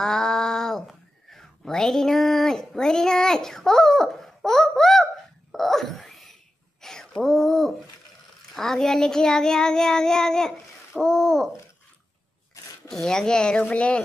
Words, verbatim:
Wow, very nice, very nice. Oh, oh, oh, oh, oh, आ गया लिखिए, आ गया, आ गया, आ गया, आ गया. Oh, ये आ गया एरोप्लेन.